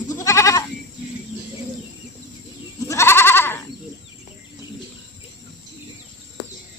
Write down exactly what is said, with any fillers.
(no speech)